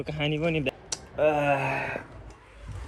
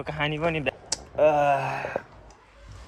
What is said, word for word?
कहानी पनि